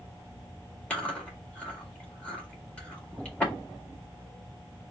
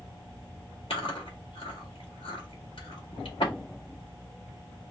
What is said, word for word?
(no speech)